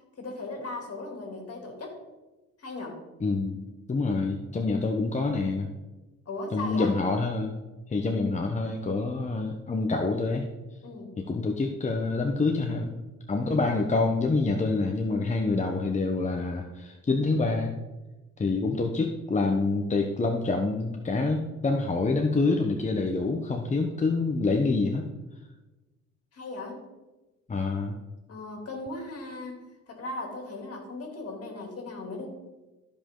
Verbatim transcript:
Thì tôi thấy là đa số là người miền Tây tổ chức. Hay nhở? Ừ, đúng rồi, trong nhà tôi cũng có nè, Ủa sao trong vậy dòng họ thôi. Thì trong dòng họ thôi của ông cậu tôi ấy, Ừ. thì cũng tổ chức ờ, đám cưới cho hai. Ông có ba người con giống như nhà tôi nè, nhưng mà hai người đầu thì đều là dính thứ ba, thì cũng tổ chức làm tiệc long trọng cả đám hỏi đám cưới rồi này kia đầy đủ, không thiếu bất cứ lễ nghi gì hết. Hay vậy? À, Ờ, cưng quá ha. Thật ra là tôi thấy là không biết cái vấn đề này khi nào mới được